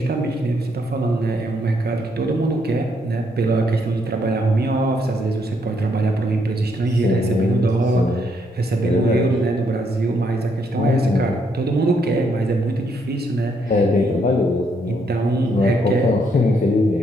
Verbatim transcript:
Basicamente, que nem você está falando, né? É um mercado que todo mundo quer, né? Pela questão de trabalhar home office, às vezes você pode trabalhar para uma empresa estrangeira, recebendo Sim, dólar, sim, recebendo euro, verdade. né? No Brasil, mas a questão é essa, Uhum. cara. Todo mundo quer, mas é muito difícil, né? É bem trabalhoso, não, Então, não é requer, qualquer um, infelizmente.